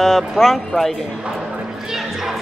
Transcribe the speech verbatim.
Uh, bronc riding.